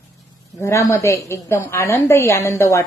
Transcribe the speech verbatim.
घरामध्ये एकदम आनंदही आनंद वाटतो.